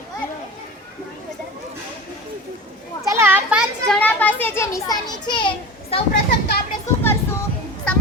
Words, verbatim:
ચાલો આ પાંચ જણા પાસે જે નિશાની છે સૌપ્રથમ તો આપણે શું કરશું?